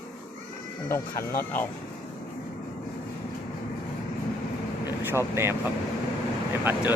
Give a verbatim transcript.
มันต้องขันน็อตเอาชอบแนบครับในบัตรเจอ